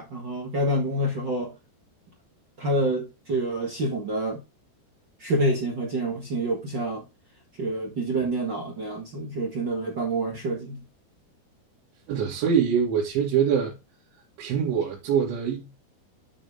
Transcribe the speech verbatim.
然后该办公的时候，它的这个系统的适配性和兼容性又不像这个笔记本电脑那样子，这个真的为办公而设计。是的，所以我其实觉得苹果做的